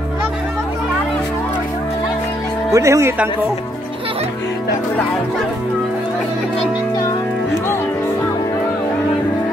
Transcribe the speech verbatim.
Pwede yung ngitang ko? Wala ako.